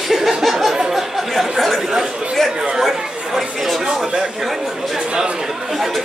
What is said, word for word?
We had forty feet of snow in the back here.